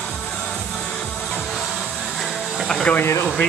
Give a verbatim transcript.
I'm going a little bit.